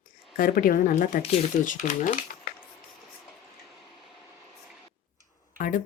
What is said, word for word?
கருப்பட்டியை வந்து நல்லா தட்டி எடுத்து வச்சுக்கோங்க. அடுப்பு